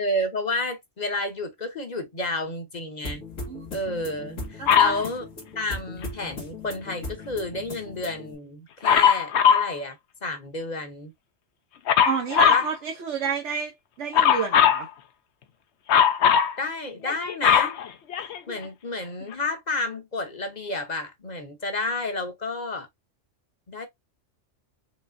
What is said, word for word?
เออเพราะว่าเวลาหยุดก็คือหยุดยาวจริงๆไงเออแล้วตามแผนคนไทยก็คือได้เงินเดือนแค่เท่าไหร่อ่ะสามเดือนอ๋อนี่เราเขานี่คือได้ได้ได้เงินเดือนเหรอได้ได้นะเหมือนเหมือนถ้าตามกฎระเบียบอะเหมือนจะได้แล้วก็ได้